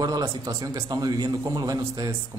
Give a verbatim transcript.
De acuerdo a la situación que estamos viviendo, ¿cómo lo ven ustedes?